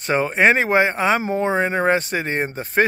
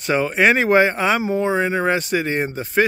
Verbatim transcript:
So anyway, I'm more interested in the fish